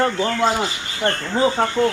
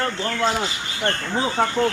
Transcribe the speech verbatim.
ગોમ વાળો ધુમો ખાખો